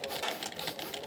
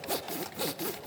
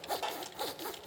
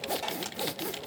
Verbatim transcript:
(no speech)